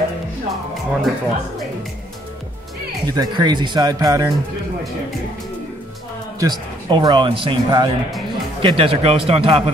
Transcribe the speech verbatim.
Wonderful. Get that crazy side pattern. Just overall insane pattern. Get Desert Ghost on top of